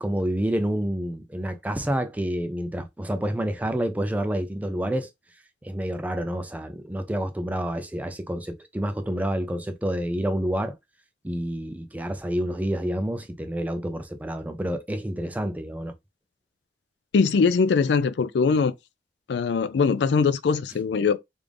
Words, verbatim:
como vivir en un, en una casa que mientras, o sea, puedes manejarla y puedes llevarla a distintos lugares, es medio raro, ¿no? O sea, no estoy acostumbrado a ese, a ese concepto. Estoy más acostumbrado al concepto de ir a un lugar y, y quedarse ahí unos días, digamos, y tener el auto por separado, ¿no? Pero es interesante, ¿o no? Y sí, es interesante porque uno, ah, bueno, pasan dos cosas según yo.